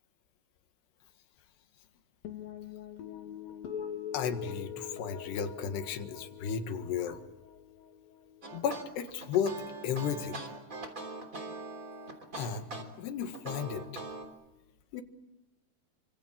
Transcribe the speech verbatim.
I believe to find real connection is way too rare, but it's worth everything. And when you find it, you